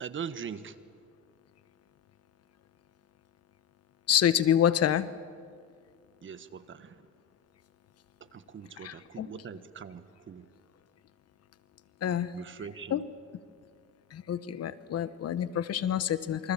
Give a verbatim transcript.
I don't drink. So it will be water. Yes, water. I'm cool with water. Cool. Water is calm, cool, Uh, refreshing. okay, well, well, well, in a professional setting, I can't